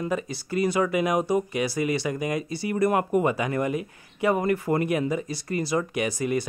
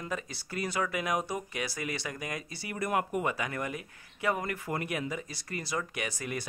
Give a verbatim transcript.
अंदर स्क्रीनशॉट लेना हो तो कैसे ले सकते हैं। इसी वीडियो में आपको बताने वाले कि आप अपने फ़ोन के अंदर स्क्रीनशॉट कैसे ले सकते हैं।